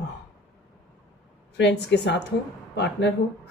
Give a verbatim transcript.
friends के साथ हो, पार्टनर हो,